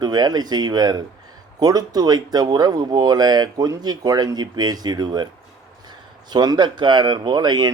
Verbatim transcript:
வேலை செய்வர். கொடுத்து வைத்த உறவு போல கொஞ்சி குழஞ்சி பேசிடுவர். சொந்தக்காரர் போல